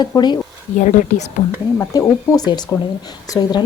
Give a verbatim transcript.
ಪುಡಿ ಎರಡು tea spoon ಮತ್ತು ಉಪ್ಪು ಸೇರಿಸ್ಕೊಂಡಿದ್ದೀನಿ. ಸೊ ಇದರಲ್ಲಿ